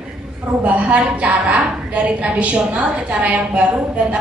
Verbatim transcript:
perubahan cara dari tradisional ke cara yang baru dan